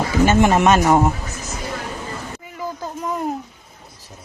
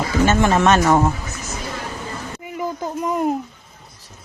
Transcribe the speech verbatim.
Tingnan mo naman, oh. Yung luto mo.